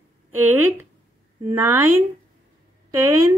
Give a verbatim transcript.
eight, nine, ten,